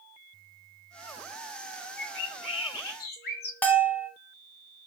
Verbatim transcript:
(no speech)